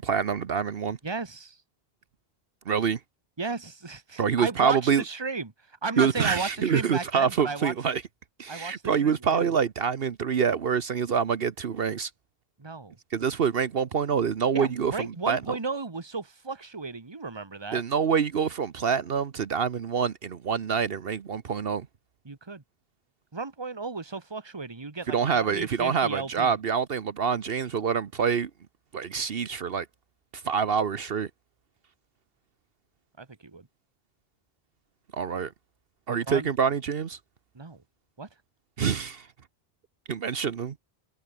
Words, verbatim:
platinum to diamond one? Yes. Really? Yes. Bro, he was I probably watched the stream. I'm not was, saying I watched the stream back probably then, but I watched, like, I watched bro, he was probably video. like diamond three at worst, and he was like, I'm gonna get two ranks. No. Because this was rank one point oh. There's no yeah, way you go from platinum. one point oh was so fluctuating. You remember that. There's no way you go from platinum to diamond one in one night in rank one point oh. You could. one point oh was so fluctuating. You get. If you like don't have a, if you don't have a job, yeah, I don't think LeBron James would let him play like Siege for like five hours straight. I think he would. All right. Are you LeBron... taking Bronny James? No. What? You mentioned him.